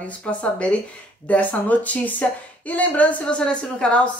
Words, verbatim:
para saberem dessa notícia. E lembrando, se você não é inscrito no canal,